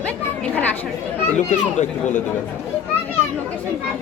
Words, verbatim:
এখানে আসার লোকেশনটা একটু বলে দেবেন।